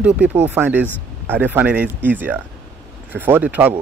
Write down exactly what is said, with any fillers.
Do people find this, are they finding it easier before they travel?